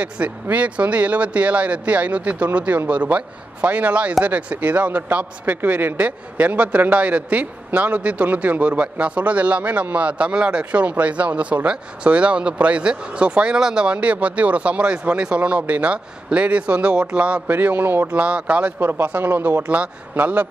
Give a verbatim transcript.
X VX வந்து எழுபத்தி ஏழாயிரத்தி ஐநூற்றி தொண்ணூற்றி ஒன்பது ரூபாய். ஃபைனலாக இசட்எக்ஸ் இதுதான் வந்து டாப் ஸ்பெக் வேரியண்ட்டு எண்பத்தி ரெண்டாயிரத்தி நானூற்றி தொண்ணூற்றி ஒன்பது ரூபாய். நான் சொல்கிறது எல்லாமே நம்ம தமிழ்நாடு எக்ஸ்ஷோரூம் ப்ரைஸ் தான் வந்து சொல்கிறேன். ஸோ இதான் வந்து ப்ரைஸு. ஸோ ஃபைனலாக அந்த வண்டியை பற்றி ஒரு சம்மரைஸ் பண்ணி சொல்லணும் அப்படின்னா, லேடிஸ் வந்து ஓட்டலாம், பெரியவங்களும் ஓட்டலாம், காலேஜ் போகிற பசங்களும் வந்து ஓட்டலாம், நல்ல